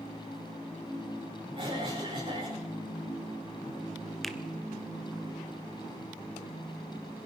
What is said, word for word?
(no speech)